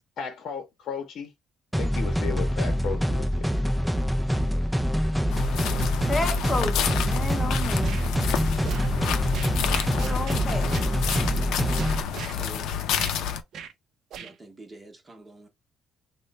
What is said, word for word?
Pat Cro Croce. I think he was there with Pat Croce. Pat Croce. I don't know. I think B J Edgecombe going.